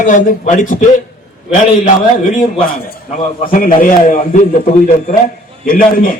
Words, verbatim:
வந்து படிச்சுட்டு வேலை இல்லாம வெளியூர் போறாங்க. நம்ம பசங்க நிறைய வந்து இந்த தொகுதியில் இருக்கிற எல்லாருமே